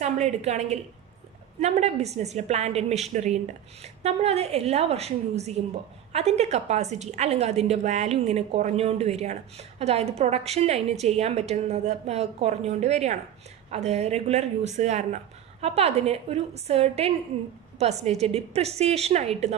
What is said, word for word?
നമ്മൾ എടുക്കുകയാണെങ്കിൽ നമ്മുടെ ബിസിനസ്സിൽ പ്ലാന്റ് ആൻഡ് മെഷീനറി ഉണ്ട്. നമ്മളത് എല്ലാ വർഷവും യൂസ് ചെയ്യുമ്പോൾ അതിൻ്റെ കപ്പാസിറ്റി അല്ലെങ്കിൽ അതിൻ്റെ വാല്യൂ ഇങ്ങനെ കുറഞ്ഞുകൊണ്ട് വരികയാണ്. അതായത് പ്രൊഡക്ഷൻ അതിന് ചെയ്യാൻ പറ്റുന്നത് കുറഞ്ഞുകൊണ്ട് വരികയാണ്, അത് റെഗുലർ യൂസ് കാരണം. അപ്പോൾ അതിന് ഒരു സെർട്ടൻ പെർസെൻറ്റേജ് ഡിപ്രിസിയേഷനായിട്ട്